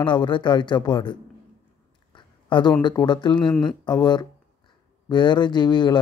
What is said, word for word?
ആണ് അവരുടെ കാഴ്ചപ്പാട്. അതുകൊണ്ട് കുടത്തിൽ നിന്ന് അവർ വേറെ ജീവികളായി